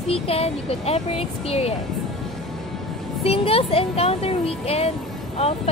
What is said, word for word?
weekend you could ever experience. Singles Encounter Weekend of